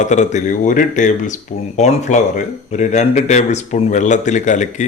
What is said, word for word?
പാത്രത്തിൽ ഒരു table spoon cornflour ഒരു രണ്ട് ടേബിൾ സ്പൂൺ വെള്ളത്തിൽ കലക്കി